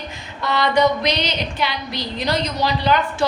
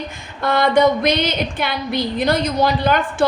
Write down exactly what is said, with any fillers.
uh, the way it can be. You know, you want a lot of